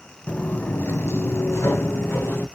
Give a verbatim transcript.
(no speech)